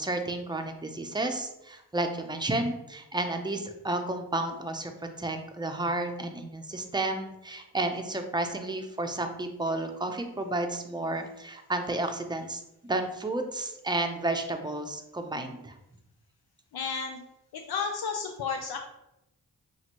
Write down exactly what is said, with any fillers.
certain chronic diseases, like you mentioned, and uh, these uh, compound also protect the heart and immune system. And it's surprisingly for some people, coffee provides more antioxidants than fruits and vegetables combined. And it also supports